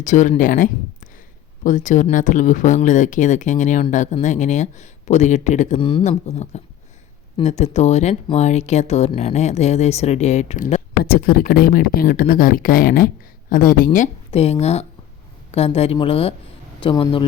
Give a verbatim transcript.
പൊതിച്ചോറിൻ്റെ ആണേ. പൊതിച്ചോറിനകത്തുള്ള വിഭവങ്ങൾ ഇതൊക്കെ ഇതൊക്കെ എങ്ങനെയാണ് ഉണ്ടാക്കുന്നത്, എങ്ങനെയാണ് പൊതി കെട്ടിയെടുക്കുന്നത് നമുക്ക് നോക്കാം. ഇന്നത്തെ തോരൻ വാഴയ്ക്ക തോരനാണ്. അത് ഏകദേശം റെഡി ആയിട്ടുണ്ട്. പച്ചക്കറി കടയിൽ മേടിക്കാൻ കിട്ടുന്ന കറിക്കായാണ്. അതരിഞ്ഞ് തേങ്ങ, കാന്താരി മുളക്, ചുമന്നുള്ളി